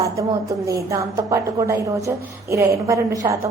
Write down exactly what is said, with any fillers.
సాధ్యమవుతుంది. దాంతోపాటు కూడా ఈరోజు ఇరవై ఎనభై రెండు శాతం